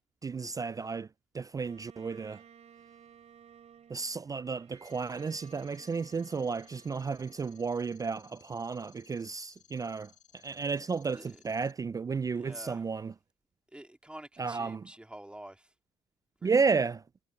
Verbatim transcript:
didn't say that I definitely enjoy the the the the quietness, if that makes any sense, or like just not having to worry about a partner, because you know, and it's not that it's a bad thing, but when you're yeah. with someone, it kind of consumes um, your whole life. Really. Yeah,